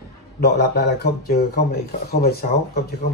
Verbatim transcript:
độ lặp lại là không trừ không phẩy sáu, không trừ không